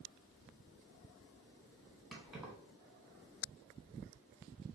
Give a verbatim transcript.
(no speech)